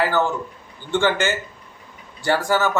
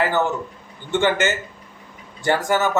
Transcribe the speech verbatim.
ఆయన ఎవరు? ఎందుకంటే జనసేన